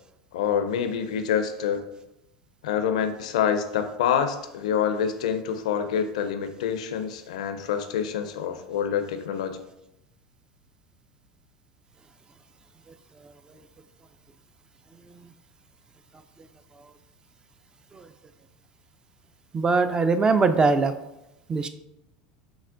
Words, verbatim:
Or maybe we just uh, uh, romanticize the past. We always tend to forget the limitations and frustrations of older technology. That's a very good point. I mean, I complain about slow internet. But I remember dial-up. The